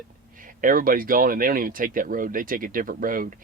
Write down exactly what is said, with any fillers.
everybody's gone and they don't even take that road. They take a different road.